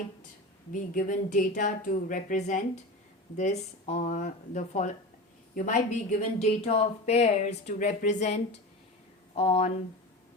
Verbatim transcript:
be given data to represent this, or the fall. You might be given data of pairs to represent on